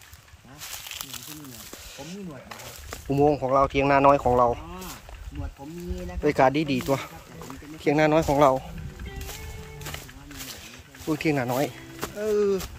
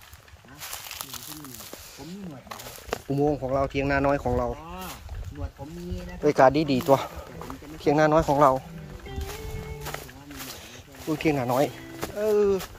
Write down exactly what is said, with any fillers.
ผมมีหนวดบ่ครับอุโมงค์ของเราเทียงนาน้อยของเราหนวดผมมีนะครับบรรยากาศดีๆตัวเทียงนาน้อยของเราดูเทียงนาน้อยเออ